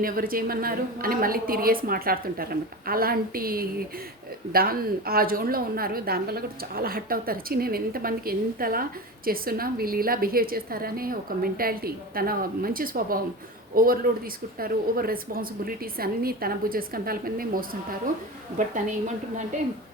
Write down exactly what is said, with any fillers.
ఎవరు చేయమన్నారు అని మళ్ళీ తిరిగేసి మాట్లాడుతుంటారు అన్నమాట. అలాంటి దాని ఆ జోన్లో ఉన్నారు. దానివల్ల కూడా చాలా హట్ అవుతారు. వచ్చి నేను ఎంతమందికి ఎంతలా చేస్తున్నా వీళ్ళు ఇలా బిహేవ్ చేస్తారనే ఒక మెంటాలిటీ, తన మంచి స్వభావం. ఓవర్లోడ్ తీసుకుంటారు, ఓవర్ రెస్పాన్సిబిలిటీస్ అన్నీ తన భుజస్కంధాల మీదనే మోస్తుంటారు. బట్ తను ఏమంటుందంటే